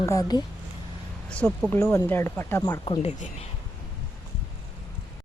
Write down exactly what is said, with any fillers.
ಹಾಗಾಗಿ ಸೊಪ್ಪುಗಳು ಒಂದೆರಡು ಪಟ ಮಾಡ್ಕೊಂಡಿದ್ದೀನಿ.